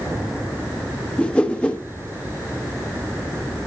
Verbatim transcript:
(no speech)